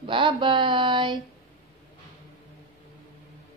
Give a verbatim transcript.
Bye-bye.